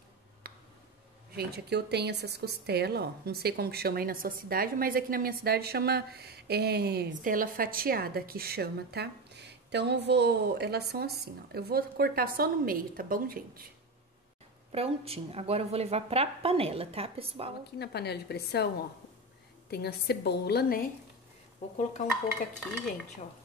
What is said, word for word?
Gente, aqui eu tenho essas costelas, ó. Não sei como que chama aí na sua cidade, mas aqui na minha cidade chama é, costela fatiada, que chama, tá? Então, eu vou... Elas são assim, ó. Eu vou cortar só no meio, tá bom, gente? Prontinho. Agora, eu vou levar pra panela, tá, pessoal? Aqui na panela de pressão, ó, tem a cebola, né? Vou colocar um pouco aqui, gente, ó.